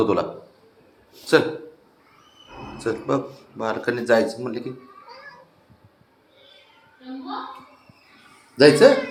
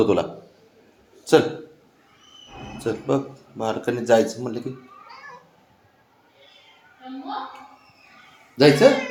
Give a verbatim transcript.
तुला चल चल बघ बारकाने जायचं म्हणलं की जायचं